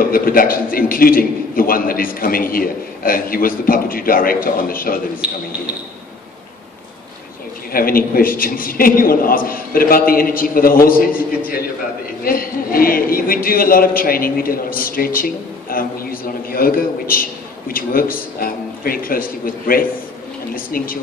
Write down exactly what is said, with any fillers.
of the productions, including the one that is coming here. Uh, he was the puppetry director on the show that is coming here. So if you have any questions you want to ask, but about the energy for the horses? He can tell you about the energy. Yeah, we do a lot of training, we do a lot of stretching, um, we use a lot of yoga, which, which works um, very closely with breath and listening to your